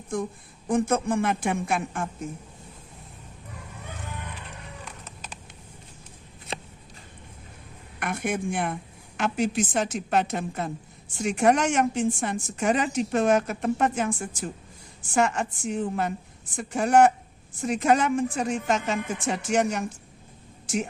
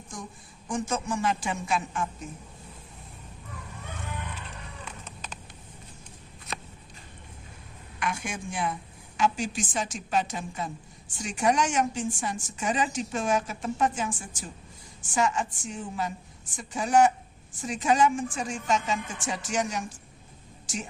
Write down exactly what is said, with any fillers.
itu untuk memadamkan api. Akhirnya api bisa dipadamkan. Serigala yang pingsan segera dibawa ke tempat yang sejuk. Saat siuman, segala serigala menceritakan kejadian yang di